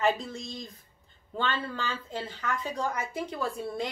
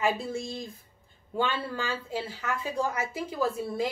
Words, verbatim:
I believe one month and a half ago. I think it was in May.